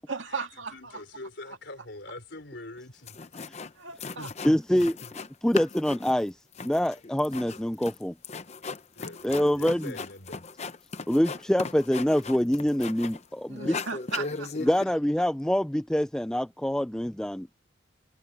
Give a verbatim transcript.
You see, put that thing on ice. That hotness no go for. They already. We sharp enough for Indian and Ghana. We have more bitters and alcohol drinks than